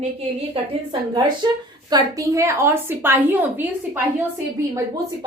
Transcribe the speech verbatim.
के लिए कठिन संघर्ष करती हैं और सिपाहियों वीर सिपाहियों से भी मजबूत